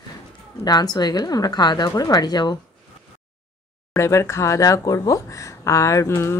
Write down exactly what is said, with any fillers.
Dance হয়ে গেলে আমরা খাওয়া দাওয়া করে বাড়ি যাব। আমরা এবার খাওয়া দাওয়া করবো। আর